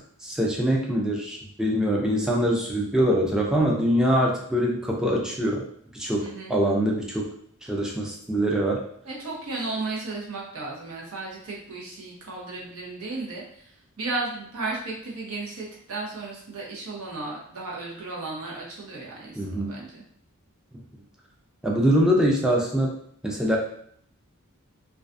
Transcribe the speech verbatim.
Seçenek midir bilmiyorum. İnsanları sürüklüyorlar o tarafa ama dünya artık böyle bir kapı açıyor. Hı Birçok hı. alanda birçok çalışma stilleri var. Ve çok yön olmaya çalışmak lazım. Yani sadece tek bu işi kaldırabilirim değil de biraz perspektifi genişlettikten sonrasında iş olana daha özgür alanlar açılıyor yani Hı hı. insana bence. Ya bu durumda da işte aslında mesela